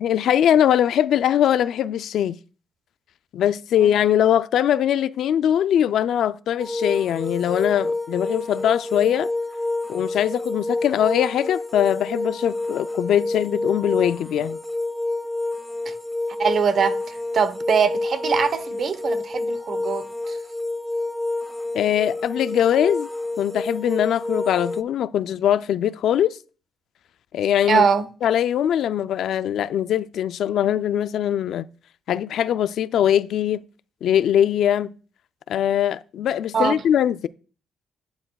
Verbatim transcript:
الحقيقة أنا ولا باحب القهوة ولا باحب الشاي، بس يعني لو هاختار ما بين الاتنين دول يبقى أنا هاختار الشاي، يعني لو أنا دماغي مصدَّعة شوية ومش عايزة آخد مسكِّن أو أي حاجة، فباحب أشرب كوباية شاي بتقوم بالواجب يعني. حلو ده. طب بتحبي القعدة في البيت والّا بتحبي الخروجات؟ آآ قبل الجواز كنت أحب إن أنا أخرج على طول، ما كنتش باقعد في البيت خالص، يعني ما بيعدّيش آه. عليَّ يوم إلا لمّا أبقى لأ نزلت إن شاء الله هانزل مثلًا هاجيب حاجة بسيطة وآجي ل ليّا، آآ ب بس آه. لازم أنزل.